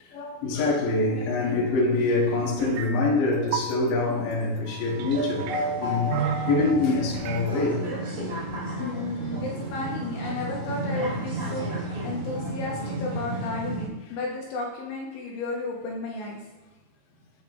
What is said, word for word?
Exactly, and it will be a constant reminder to slow down and appreciate nature, in, even in a small way. Hmm, it's funny. I never thought I would be so enthusiastic about gardening, but this documentary really opened my eyes.